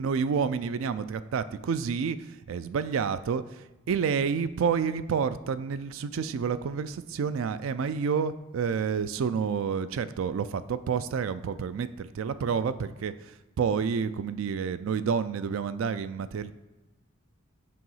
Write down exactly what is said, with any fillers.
noi uomini veniamo trattati così, è sbagliato. E lei poi riporta nel successivo la conversazione a eh ma io eh, sono, certo l'ho fatto apposta, era un po' per metterti alla prova, perché poi, come dire, noi donne dobbiamo andare in maternità.